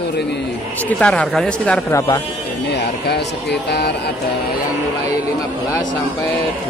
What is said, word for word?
Ini sekitar harganya sekitar berapa? Ini harga sekitar ada yang mulai lima belas sampai